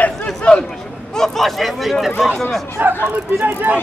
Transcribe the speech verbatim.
Bu faşistliktir. Çakalı bilecek.